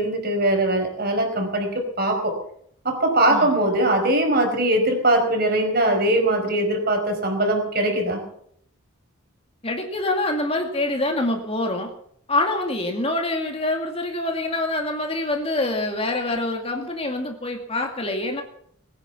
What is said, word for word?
இருந்துட்டு வேற வேல கம்பெனிக்கு பார்ப்போம். அப்ப ம். பார்க்கும்போது அதே மாதிரி எதிர்பார்ப்பு நிறைந்த அதே மாதிரி எதிர்பார்த்த சம்பளம் கிடைக்குதா? கிடைக்குதானா, அந்த மாரி தேடி தான் நம்ம போறோம். ஆனா வந்து என்னோடைய வீட்டுக்கார பொறுத்தவரைக்கும் பார்த்தீங்கன்னா வந்து, அந்த மாதிரி வந்து வேற வேற ஒரு கம்பெனிய வந்து போய் பார்க்கல. ஏன்னா